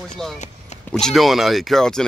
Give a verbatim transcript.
What you doing out here, Carlton?